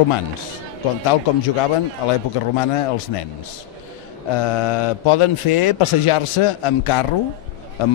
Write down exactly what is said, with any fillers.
Romans, tal com jugaven a l'època romana els nens. Eh, poden fer passejar-se amb carro,